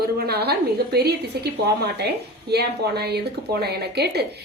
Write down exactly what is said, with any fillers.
ஒருவனாக மிகப்பெரிய திசைக்கு போக மாட்டேன். ஏன் போன, எதுக்கு போன என கேட்டு